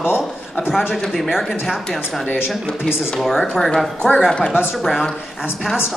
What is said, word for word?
A project of the American Tap Dance Foundation with pieces Laura, choreographed, choreographed by Buster Brown, as passed